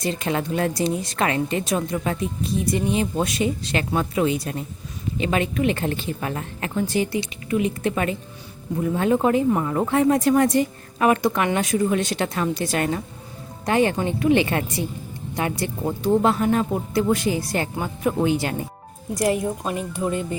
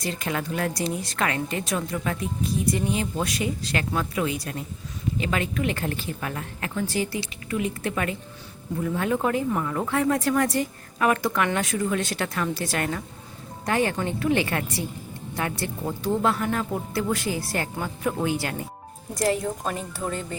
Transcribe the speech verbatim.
যে খেলাধুলার জিনিস, কারেন্টের যন্ত্রপাতি কী যে নিয়ে বসে সে একমাত্র ওই জানে। এবার একটু লেখালেখির পালা। এখন যেহেতু একটু একটু লিখতে পারে, ভুলভালও করে, মারও খায় মাঝে মাঝে, আবার তো কান্না শুরু হলে সেটা থামতে চায় না, তাই এখন একটু লেখাচ্ছি। তার যে কত বাহানা পড়তে বসে সে একমাত্র ওই জানে। যাই হোক, অনেক ধরে